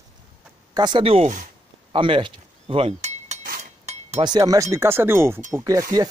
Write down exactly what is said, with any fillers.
Casca de ovo, a mestra, vai. Vai ser a mestra de casca de ovo, porque aqui é